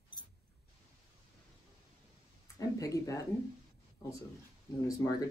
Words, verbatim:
I'm Peggy Batten, also known as Margaret